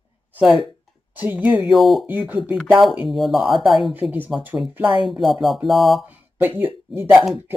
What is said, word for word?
So to you, you're, you could be doubting. You're like, I don't even think it's my twin flame, blah, blah, blah. But you, you don't,